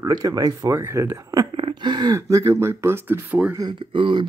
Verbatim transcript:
Look at my forehead. Look at my busted forehead. Oh, I'm